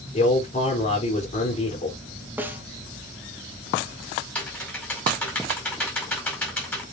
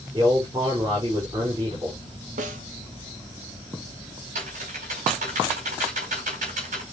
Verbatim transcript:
The old farm lobby was unbeatable.